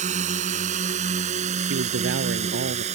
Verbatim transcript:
He was devouring all the